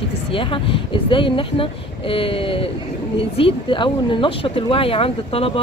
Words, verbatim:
السياحه ازاي ان احنا نزيد او ننشط الوعي عند الطلبه